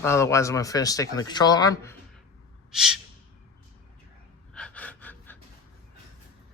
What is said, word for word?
Otherwise, I'm going to finish taking the controller arm. Shh.